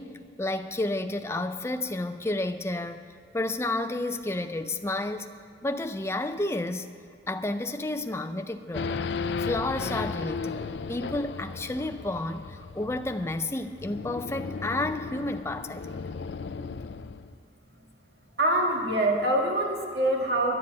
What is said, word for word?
like curated outfits, you know, curated personalities, curated smiles. But the reality is, authenticity is magnetic, brother. Flaws are relatable. People actually bond over the messy, imperfect, and human parts, I think. And yet, everyone is scared how